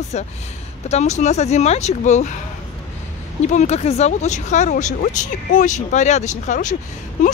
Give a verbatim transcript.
Потому что у нас один мальчик был, не помню, как их зовут, очень хороший, очень-очень порядочный, хороший.